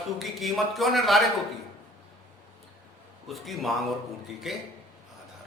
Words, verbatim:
वस्तु की कीमत क्यों निर्धारित होती है? उसकी मांग और पूर्ति के आधार